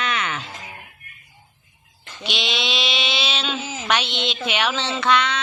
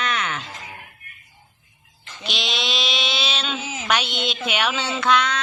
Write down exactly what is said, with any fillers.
เก่งไปอีกแถวหนึ่งค่ะ